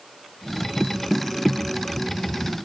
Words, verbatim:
(no speech)